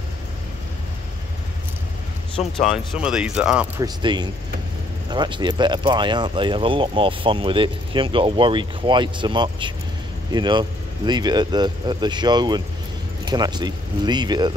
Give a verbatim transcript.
Sometimes some of these that aren't pristine are actually a better buy, aren't they? You have a lot more fun with it. You haven't got to worry quite so much, you know, leave it at the at the show, and you can actually leave it at